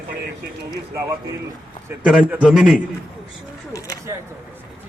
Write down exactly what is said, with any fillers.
एकशे चोवीस गावातील शेतकऱ्यांच्या जमिनी